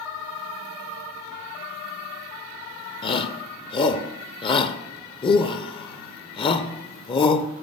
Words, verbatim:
Ah, oh, ah, ooh, ah, oh.